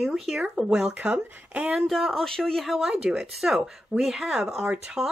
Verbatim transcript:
New here, welcome, and uh, I'll show you how I do it. So we have our top